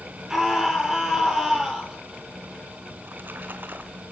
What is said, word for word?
(no speech)